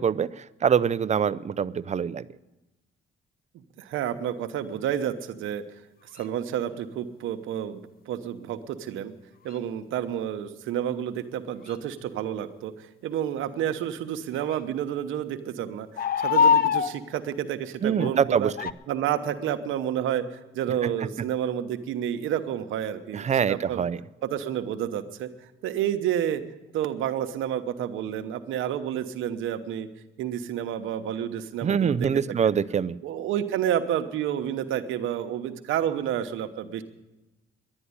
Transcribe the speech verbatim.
করবে তার অভিনয় কিন্তু আমার মোটামুটি ভালোই লাগে। হ্যাঁ, আপনার কথায় বোঝাই যাচ্ছে যে সালমান শাহর আপনি খুব প প পচ ভক্ত ছিলেন এবং তার ম সিনেমাগুলো দেখতে আপনার যথেষ্ট ভালো লাগতো এবং আপনি আসলে শুধু সিনেমা বিনোদনের জন্য দেখতে চান না। সাথে যদি কিছু শিক্ষা থেকে থাকে সেটা হুম, গ্রহণ তা তো করা অবশ্যই। বা না থাকলে আপনার মনে হয় যেন সিনেমার মধ্যে কি নেই এরকম হয় আরকি। হ্যাঁ, সেটা এটা আপনার হয়। কথা শুনে বোঝা যাচ্ছে। তো এই যে তো বাংলা সিনেমার কথা বললেন, আপনি আরো বলেছিলেন যে আপনি হিন্দি সিনেমা বা বলিউডের হুম, সিনেমাগুলো হুম, দেখে হিন্দি সিনেমাও থাকেন। দেখি আমি। ও ওইখানে আপনার প্রিয় অভিনেতা কে বা অভি কার অভিনয় আসলে আপনার বেশি